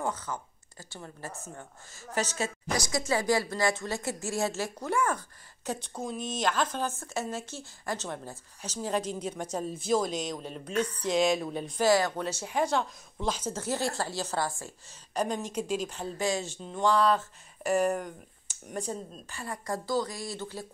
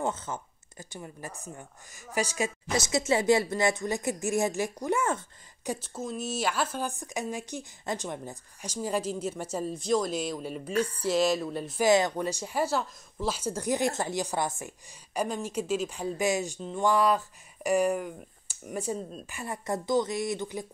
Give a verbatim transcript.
واخا هانتوما البنات سمعوا فاش كت فاش كتلعبي البنات ولا كديري هاد لي كولاغ كتكوني عارفه راسك انك هانتوما البنات حيت ملي غادي ندير مثلا الفيولي ولا البلو سيل ولا الفيغ ولا شي حاجه والله حتى دغيا غيطلع ليا في راسي. اما ملي كديري بحال البيج نوار أه مثلا بحال هكا دوغي دوك لي